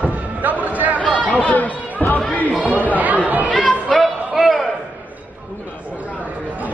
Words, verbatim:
Double the jab up. Out, please. Out, please.